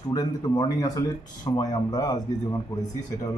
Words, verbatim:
স্টুডেন্টদেরকে morning assignment সময় আমরা আজকে যেমন করেছি সেটা